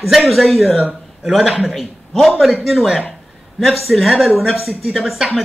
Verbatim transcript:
زيه زي الواد احمد عيد، هما الاثنين واحد، نفس الهبل ونفس التيتا، بس احمد